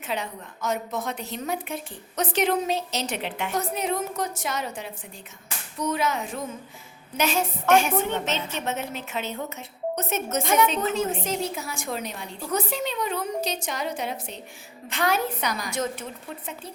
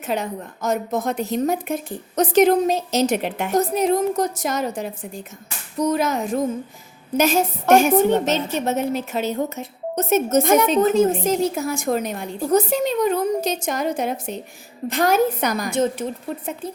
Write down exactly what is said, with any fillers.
खड़ा हुआ और बहुत हिम्मत करके उसके रूम में एंटर करता है। उसने रूम को चारों तरफ से देखा, पूरा रूम तहस तहस हुआ। बेड के बगल में खड़े होकर उसे गुस्से से पूर्णी उसे भी कहाँ छोड़ने वाली थी। गुस्से में वो रूम के चारों तरफ से भारी सामान जो टूट फूट सकती